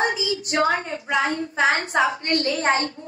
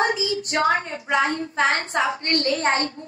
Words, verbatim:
The John Abraham fans, आपके लिए ले आई हूँ